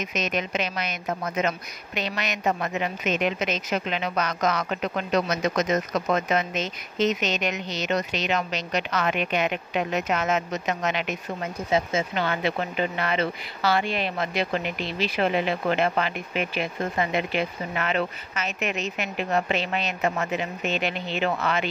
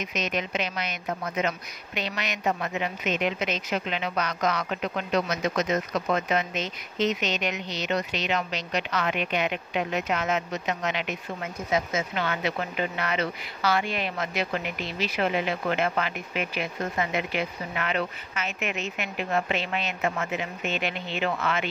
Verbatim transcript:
Serial ప్రేమ ఎంత మధురం ప్రేమ ఎంత మధురం సీరియల్ ప్రేక్షకులను బాగా ఆకట్టుకుంటూ ముందుకు దూసుకుపోతోంది. ఈ సీరియల్ హీరో శ్రీరామ్ వెంకట్ ఆర్య క్యారెక్టర్లో చాలా అద్భుతంగా నటిస్తూ మంచి సక్సెస్ను అందుకుంటున్నారు. ఆర్య ఈ మధ్య కొన్ని టీవీ షోలలో కూడా పార్టిసిపేట్ చేస్తూ సందడి చేస్తున్నారు. అయితే రీసెంట్గా ప్రేమ ఎంత మధురం సీరియల్ హీరో ఆర్య